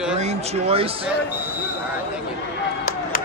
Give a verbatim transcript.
Green choice. All right, thank you.